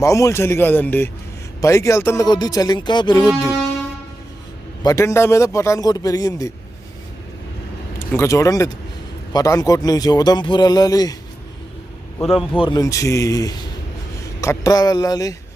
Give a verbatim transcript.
మామూలు చలి కాదండి, పైకి వెళ్తున్న కొద్దీ చలి ఇంకా పెరుగుద్ది. బఠిండా మీద పఠాన్కోట్ పెరిగింది. ఇంకా చూడండి, పఠాన్కోట్ నుంచి ఉదంపూర్ వెళ్ళాలి, ఉదంపూర్ నుంచి కట్రా వెళ్ళాలి.